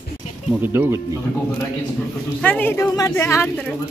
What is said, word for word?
Maar gedoogt niet. Ga niet doen met de andere.